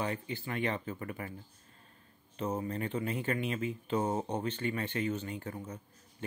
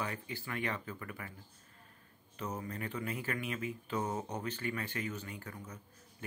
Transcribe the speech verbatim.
Wife इस तरह, ये आपके ऊपर डिपेंड है। तो मैंने तो नहीं करनी अभी, तो ऑब्वियसली मैं इसे यूज़ नहीं करूँगा।